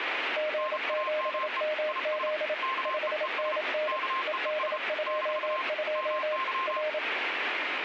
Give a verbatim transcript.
(no speech)